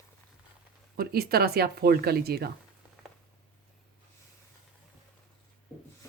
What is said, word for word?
और इस तरह से आप फोल्ड कर लीजिएगा।